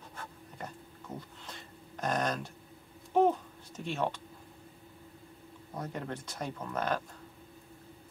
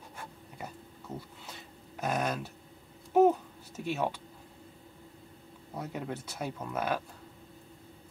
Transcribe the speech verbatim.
Okay, cool. And, oh, sticky hot. I'll get a bit of tape on that.